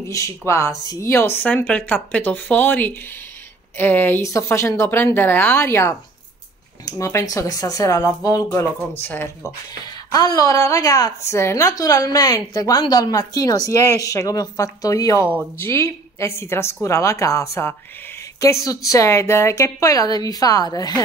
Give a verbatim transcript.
quindici quasi. Io ho sempre il tappeto fuori e gli sto facendo prendere aria, ma penso che stasera l'avvolgo e lo conservo. Allora ragazze, naturalmente quando al mattino si esce come ho fatto io oggi e si trascura la casa, che succede? Che poi la devi fare